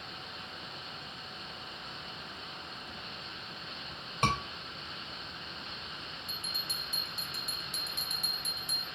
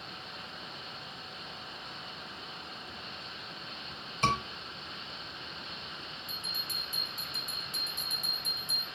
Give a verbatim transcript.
(no speech)